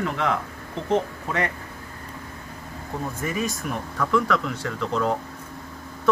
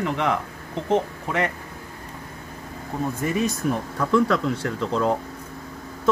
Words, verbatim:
のがここ、これこのゼリー質のタプンタプンしてるところ